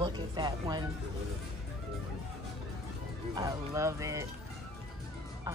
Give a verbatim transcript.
Look at that one. I love it.